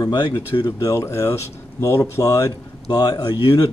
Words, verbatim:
magnitude of delta S multiplied by a unit